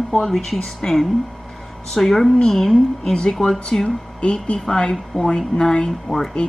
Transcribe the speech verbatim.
sample, which is ten. So your mean is equal to eighty-five point nine or